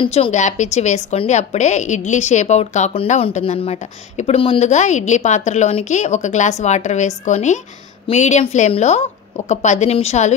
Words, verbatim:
కొంచెం గ్యాప్ ఇచ్చి వేసుకోండి, అప్పుడే ఇడ్లీ షేప్ అవుట్ కాకుండా ఉంటుందన్నమాట. ఇప్పుడు ముందుగా ఇడ్లీ పాత్రలోనికి ఒక గ్లాస్ వాటర్ వేసుకొని మీడియం ఫ్లేమ్లో ఒక పది నిమిషాలు